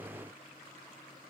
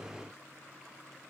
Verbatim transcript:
(no speech)